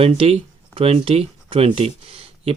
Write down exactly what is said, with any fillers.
twenty twenty twenty, ये